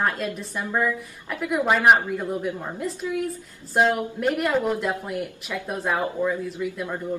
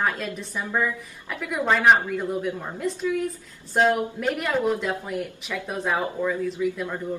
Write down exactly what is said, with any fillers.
not yet December, I figured why not read a little bit more mysteries. So maybe I will definitely check those out, or at least read them or do a